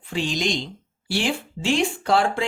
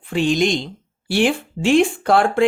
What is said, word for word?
freely if these corporations